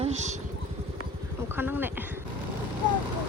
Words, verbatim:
ลูกข้างนั่งเนี่ย